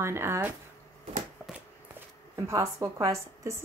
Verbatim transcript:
on up. Impossible Quest. This